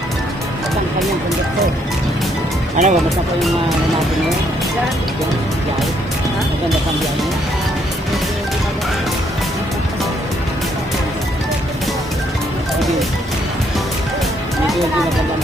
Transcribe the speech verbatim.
At ang kanyang conductor. Ano ba? Basta po yung uh, natin mo? Yan. Yung biyahe. Ha? Maganda pang biyahe mo? Sige. Medyo hindi maganda.